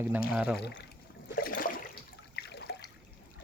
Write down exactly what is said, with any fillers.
ng araw.